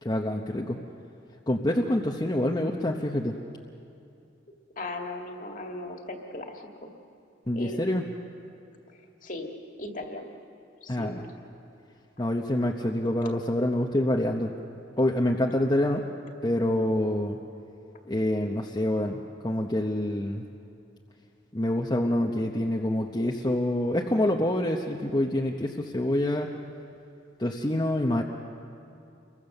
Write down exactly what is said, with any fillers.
Qué bacán, qué rico. Completos con tocino igual me gustan, fíjate. Ah, no, a mí no, a mí me gusta el clásico. ¿En serio? El, sí, italiano, Ah, siempre. no, yo soy más exótico para los sabores, me gusta ir variando. Obvio, me encanta el italiano, pero eh, no sé, weón, como que el... Me gusta uno que tiene como queso, es como lo pobre, así, tipo, y tiene queso, cebolla, tocino y mayo.